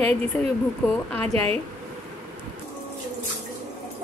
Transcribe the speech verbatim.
है, जिसे भी भूख हो आ जाए।